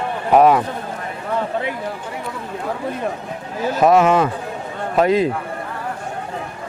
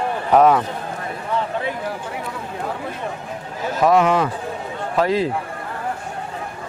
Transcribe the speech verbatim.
हाँ हाँ हाँ भाई